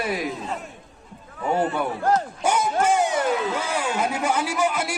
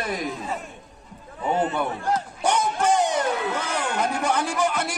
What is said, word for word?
Obo. Obo. Ani mo, ani mo, ani